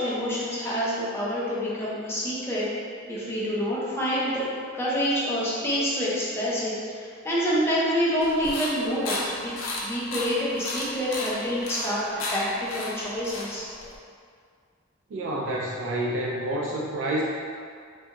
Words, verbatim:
emotions has the power to become a secret if we do not find the courage or space to express it. And sometimes we don't even know we, we created the secret until it starts affecting our choices. Yeah, that's right. And what surprised